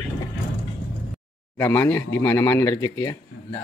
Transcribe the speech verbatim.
Damanya di mana-mana rezeki ya.